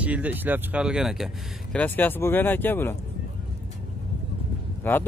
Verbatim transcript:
ikki yilda ishlab chiqarilgan ekan. Kraskasi bo'lgan ekan bular.